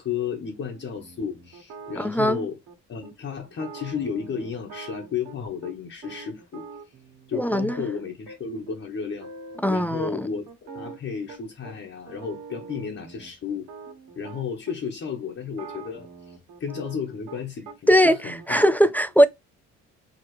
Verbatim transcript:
喝一罐酵素，然嗯哼，后呃，它它其实有一个营养师来规划我的饮食食谱，就是哇，包括我那每天摄入多少热量，然后嗯，我搭配蔬菜呀、然后要避免哪些食物，然后确实有效果，但是我觉得跟酵素可能关系不是对，很大。我